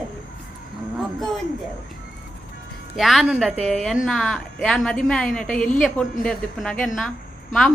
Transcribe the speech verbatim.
ಯಾನುಂಡತೆ ಎನ್ನ ಯಾನ್ ಮದಿಮೆ ಆಯ್ನಟ ಎಲ್ಲಿಯ ಪೊಂಡೆರ್ ದಿಪ್ಪುನಾಗ ಎನ್ನ